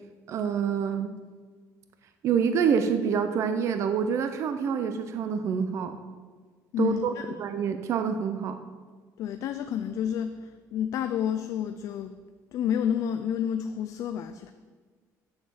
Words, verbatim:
呃，有一个也是比较专业的，我觉得唱跳也是唱得很好，都都很嗯，专业，跳得很好。对，但是可能就是，嗯，大多数就就没有那么没有那么出色吧，其他。